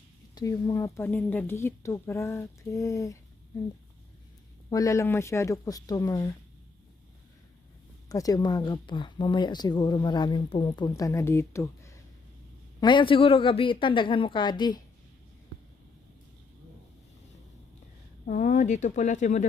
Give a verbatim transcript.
Ito yung mga paninda dito. Grabe. Wala lang masyado customer. Kasi umaga pa. Mamaya siguro maraming pumupunta na dito. Ngayon siguro gabi itan. Daghan mo kadi. Oh, dito pala si Madam.